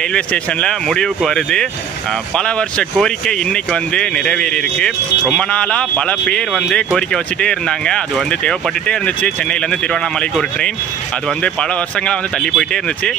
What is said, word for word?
Railway ஸ்டேஷனில் முடிவுக்கு வருது. பல வருஷ கோரிக்கை இன்றைக்கி வந்து நிறைவேறி இருக்கு. ரொம்ப நாளாக பல பேர் வந்து கோரிக்கை வச்சுட்டே இருந்தாங்க. அது வந்து தேவைப்பட்டுட்டே இருந்துச்சு. சென்னையிலேருந்து திருவண்ணாமலைக்கு ஒரு ட்ரெயின், அது வந்து பல வருஷங்களாக வந்து தள்ளி போயிட்டே இருந்துச்சு.